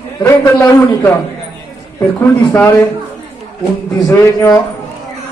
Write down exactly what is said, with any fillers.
renderla unica, per cui di fare un disegno